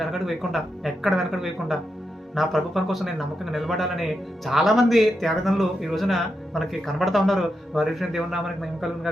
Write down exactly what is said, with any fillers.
వెనకడుగు వేయకుండా ఎక్కడ వెనకడుగు వేయకుండా నా ప్రభు పని కోసం నేను నమ్మకంగా నిలబడాలని చాలా మంది త్యాగదనులు ఈ రోజున మనకి కనబడతా ఉన్నారు. వారి విషయం దేవుని నామానికి మహిమ కలుగును గాక.